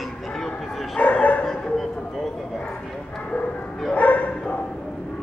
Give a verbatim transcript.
The heel position is comfortable for both of us. Yeah. Yeah.